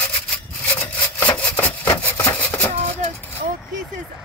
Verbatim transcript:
all those old pieces